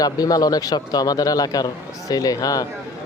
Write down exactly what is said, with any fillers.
বিমাল অনেক শক্ত, আমাদের এলাকার ছেলে। হ্যাঁ